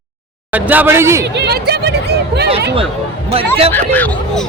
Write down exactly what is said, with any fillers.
મજા પડી જી મજા પડી જી મજા પડી